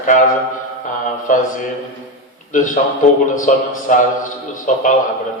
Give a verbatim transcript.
casa, a fazer, deixar um pouco da sua mensagem, da sua palavra.